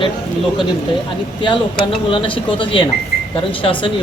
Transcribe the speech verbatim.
लोक दिलत आहे आणि त्या लोकांना मुलांना शिकवताच येणार कारण शासन